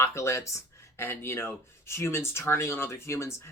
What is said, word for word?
apocalypse and, you know, humans turning on other humans.